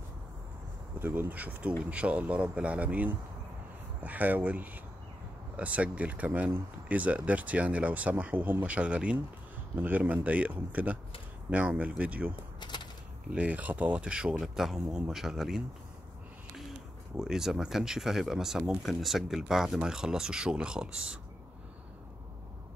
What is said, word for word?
وتبقوا انتوا شفتوه ان شاء الله رب العالمين. احاول اسجل كمان اذا قدرت، يعني لو سمحوا وهم شغالين من غير ما نضايقهم كده، نعمل فيديو لخطوات الشغل بتاعهم وهم شغالين. واذا ما كانش فهيبقى مثلا ممكن نسجل بعد ما يخلصوا الشغل خالص.